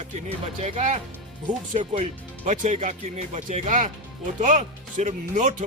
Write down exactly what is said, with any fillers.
कि नहीं बचेगा, भूख से कोई बचेगा कि नहीं बचेगा, वो तो सिर्फ नोट